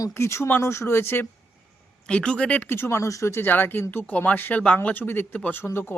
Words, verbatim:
কিছু মানুষ রয়েছে, এডুকেটেড কিছু মানুষ রয়েছে যারা কিন্তু কমার্শিয়াল বাংলা ছবি দেখতে পছন্দ করে।